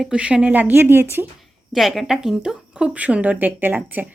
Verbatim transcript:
কুশনে লাগিয়ে দিয়েছি। জায়গাটা কিন্তু খুব সুন্দর দেখতে লাগছে।